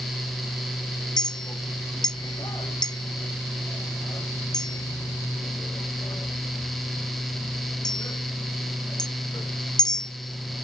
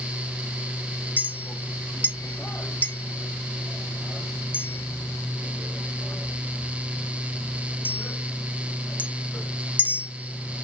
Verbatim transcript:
(no speech)